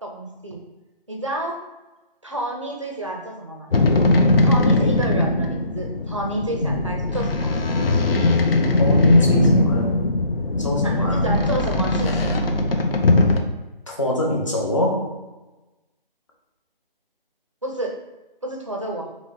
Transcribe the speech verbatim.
东西。你知道 Tony 最喜欢做什么吗 ？Tony 是一个人的名字。Tony 最喜欢在做什么 ？Tony 最喜欢做什么？最喜欢做什么事？拖着你走哦。不是，不是拖着我。